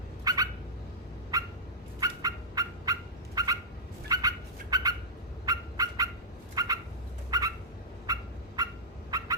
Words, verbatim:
(no speech)